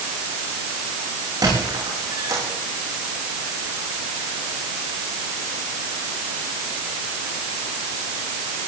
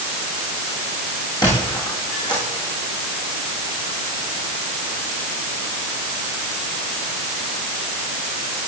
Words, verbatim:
(no speech)